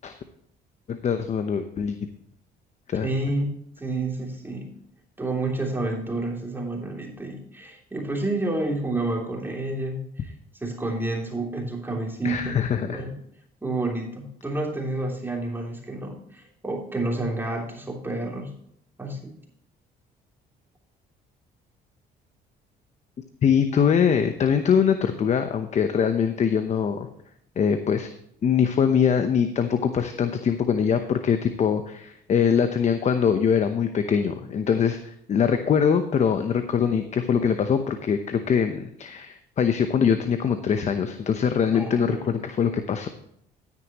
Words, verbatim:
Las manuelitas. Sí, sí, sí, sí. Tuvo muchas aventuras esa Manolita y, y pues sí, yo ahí jugaba con ella, se escondía en su, en su cabecita. eh, Muy bonito. ¿Tú no has tenido así animales que no, o que no sean gatos o perros? Así. Sí, tuve, también tuve una tortuga, aunque realmente yo no, eh, pues, ni fue mía, ni tampoco pasé tanto tiempo con ella, porque tipo, eh, la tenían cuando yo era muy pequeño. Entonces, la recuerdo, pero no recuerdo ni qué fue lo que le pasó, porque creo que falleció cuando yo tenía como tres años. Entonces, realmente no Oh, recuerdo qué fue lo que pasó.